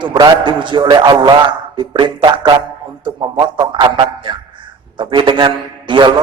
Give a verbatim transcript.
itu berat diuji oleh Allah, diperintahkan untuk memotong anaknya. Tapi dengan dialog